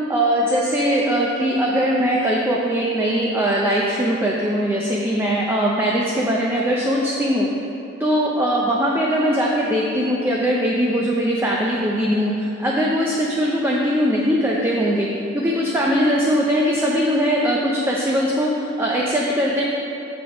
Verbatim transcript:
अ, जैसे अ, कि अगर मैं कल को अपनी एक नई अ, लाइफ़ शुरू करती हूँ, जैसे कि मैं अ, मैरिज के बारे में अगर सोचती हूँ, तो अ, वहाँ पे अगर मैं जाके देखती हूँ कि अगर मेबी वो जो मेरी फैमिली होगी न्यू, अगर वो इस रिचुअल को कंटिन्यू नहीं करते होंगे, क्योंकि कुछ फैमिलीज़ ऐसे होते हैं कि सभी जो है अ, कुछ फेस्टिवल्स को अ, एक्सेप्ट करते हैं